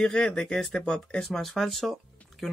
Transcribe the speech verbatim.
Sigue de que este pop es más falso que un